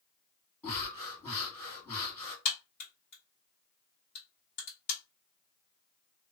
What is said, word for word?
(no speech)